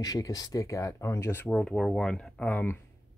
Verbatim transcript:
shake a stick at on just World War One. Um,